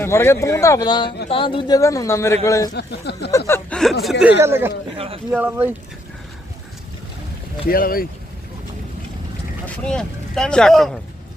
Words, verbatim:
ਮੁੜ ਕੇ ਤੂੰ ਦੱਬਦਾ ਤਾਂ ਦੂਜੇ ਦਿਨ ਹੁੰਦਾ ਮੇਰੇ ਕੋਲੇ। ਸਿੱਧੀ ਗੱਲ ਕਰ। ਕੀ ਵਾਲਾ ਬਾਈ? ਕੀ ਵਾਲਾ ਬਾਈ? ਆਪਣੀਆਂ ਚੱਕ